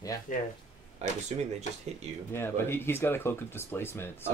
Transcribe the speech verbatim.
Yeah. Yeah. I'm assuming they just hit you. Yeah, but, but he, he's got a cloak of displacement. So